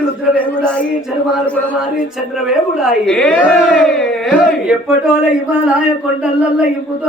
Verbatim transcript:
రుద్రవేగుడాయి జన్మాలు కులమారి చంద్రవేగుడాయి ఎప్పటోల Himalaya కొండలల్ల ఇంపుతో